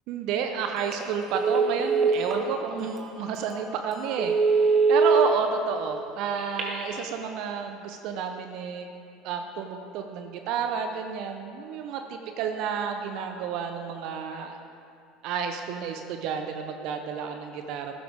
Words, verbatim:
Hindi, ah, high school pa 'to. Ngayon ewan ko kung mga sanay pa kami, eh. Pero oo, totoo na isa sa mga gusto namin, eh, ah, tumugtog ng gitara ganyan. Yung mga tipikal na ginagawa nung mga high school na estudyante na magdadala ka ng gitara.